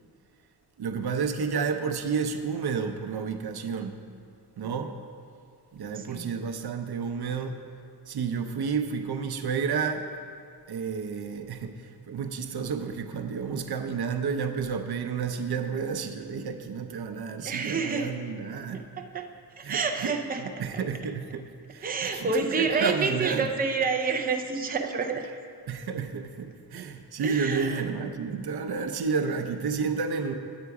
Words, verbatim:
Lo que pasa es que ya de por sí es húmedo por la ubicación, ¿no? Ya de por sí es bastante húmedo. Sí, yo fui, fui con mi suegra, eh, fue muy chistoso porque cuando íbamos caminando ella empezó a pedir una silla de ruedas y yo le dije, aquí no te van a dar silla de ruedas. Uy, sí, re difícil conseguir ahí una silla de ruedas. Sí, yo le dije, no, aquí no te van a dar silla de ruedas, aquí te sientan en un...